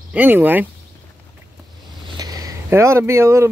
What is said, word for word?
Anyway, it ought to be a little